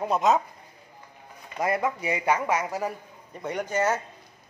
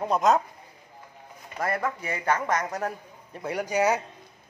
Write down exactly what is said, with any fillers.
Không hợp pháp. Đây anh bắt về Trảng Bàng Tây Ninh, chuẩn bị lên xe.